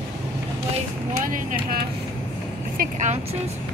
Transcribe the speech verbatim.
It weighs one and a half, I think, ounces.